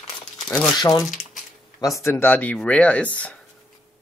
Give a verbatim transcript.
Mal schauen, was denn da die Rare ist.